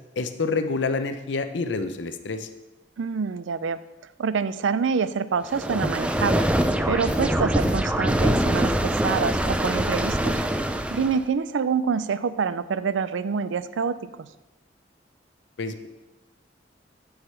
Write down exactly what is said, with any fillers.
Esto regula la energía y reduce el estrés. Mm, ya veo. Organizarme y hacer pausas suena manejable, pero cuesta ser constante en semanas pesadas o con imprevistos. Dime, ¿tienes algún consejo para no perder el ritmo en días caóticos? Pues